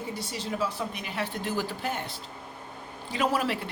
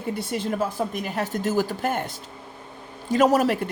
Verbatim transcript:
a decision about something that has to do with the past. You don't want to make a